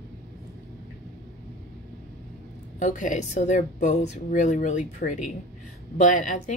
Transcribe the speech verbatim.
Okay, so they're both really, really pretty. But I think